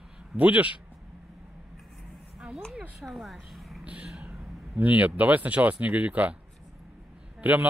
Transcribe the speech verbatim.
Будешь? А можно шалаш? Нет, давай сначала снеговика. Прям на